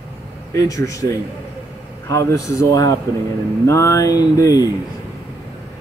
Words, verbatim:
Interesting how this is all happening, and in nine days